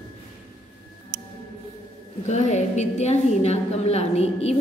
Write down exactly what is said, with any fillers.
ग है विद्याहीना कमलानी